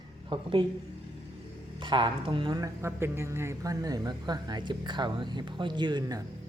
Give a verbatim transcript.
เขาก็ไปถามตรงนั้นว่าเป็นยังไงพ่อเหนื่อยมากพ่อหายเจ็บเข่าให้พ่อยืนน่ะ